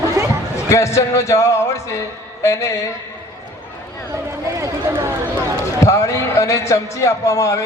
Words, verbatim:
ક્વેશ્ચનનો જવાબ આવડશે એને થાળી અને ચમચી આપવામાં આવે